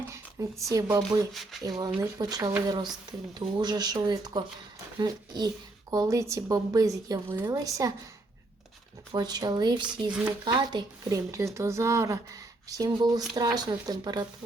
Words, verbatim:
ці боби. І вони почали рости дуже швидко. І коли ці боби з'явилися, почали всі зникати, крім різдвозавра. Всім було страшно, температура